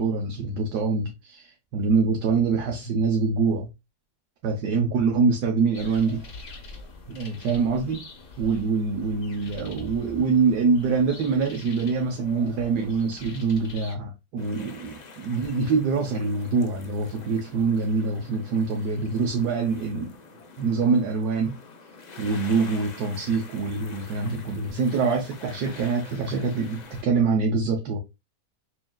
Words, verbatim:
البرتقال، اللون البرتقالي ده بيحسس الناس بالجوع، فهتلاقيهم كلهم مستخدمين الالوان دي. فاهم قصدي؟ وال وال وال والبراندات الملابس بيبقى ليها مثلا لون غامق، لون اسود، لون بتاع دي في دراسه للموضوع، اللي هو فكره فنون جميله وفنون فنون تطبيقيه، بيدرسوا بقى ال- ال- نظام الالوان واللوجو والتنسيق والكلام ده كله. بس انت لو عايز تفتح شركه، يعني تفتح شركه تتكلم عن ايه بالظبط؟ هو